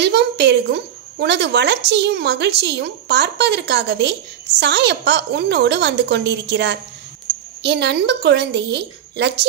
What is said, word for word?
செல்வம் பெருகும், உனது வளர்ச்சியும் மகிழ்ச்சியும் பார்ப்பதற்காகவே சாயப்பா உன்னோடு வந்து கொண்டிருக்கிறார். என் அன்பு குழந்தையே, லட்சிய